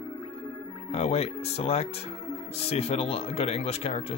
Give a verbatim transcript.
Oh wait, select. See if it'll go to English characters.